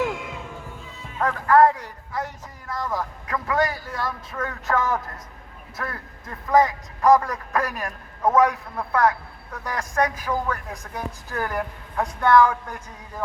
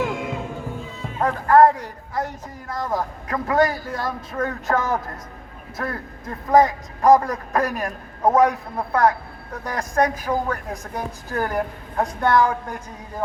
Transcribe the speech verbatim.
have added eighteen other completely untrue charges to deflect public opinion away from the fact that their central witness against Julian has now admitted